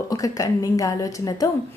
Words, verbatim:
ఒక కన్నింగ్ ఆలోచనతో